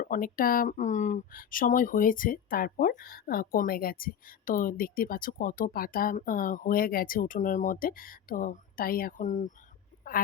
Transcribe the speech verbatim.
অনেকটা উম সময় হয়েছে, তারপর আ কমে গেছে। তো দেখতেই পাচ্ছ কত পাতা আ হয়ে গেছে উঠোনের মধ্যে। তো তাই এখন আর